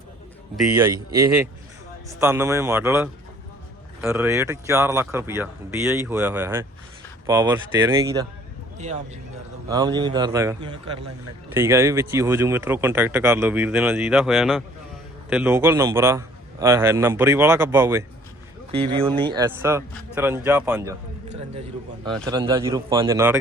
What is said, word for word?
D I, ਇਹ ਸਤਾਨਵੇਂ model, rate ਚਾਰ ਲੱਖ ਰੁਪਈਆ ਡੀ ਆਈ ਹੋਇਆ ਹੋਇਆ ਹੈ। ਪਾਵਰ ਸਟੇਅਰਿੰਗ ਹੈਗੀ ਦਾ, ਇਹ ਆਮ ਜ਼ਿਮੀਦਾਰ ਦਾ ਆਮ ਜ਼ਿਮੀਦਾਰ ਦਾ ਹੈਗਾ, ਕਰ ਲਾਂਗੇ ਠੀਕ ਹੈ। ਇਹ ਵਿੱਚ ਹੀ ਹੋ ਜੂ ਮਿੱਤਰੋ, ਕੰਟੈਕਟ ਕਰ ਲਓ ਵੀਰ ਦੇ ਨਾਲ ਜਿਹਦਾ ਹੋਇਆ ਨਾ। ਤੇ ਲੋਕਲ ਨੰਬਰ ਆ ਹੈ, ਨੰਬਰ ਹੀ ਵਾਲਾ ਕੱਬਾ ਹੋਵੇ, ਪੀ ਵੀ ਉੱਨੀ ਐਸ ਚੁਰੰਜਾ ਪੰਜ ਚੁਰੰਜਾ ਜੀਰੋ ਪੰਜ ਹਾਂ ਚੁਰੰਜਾ ਜੀਰੋ ਪੰਜ ਨਾਟਕ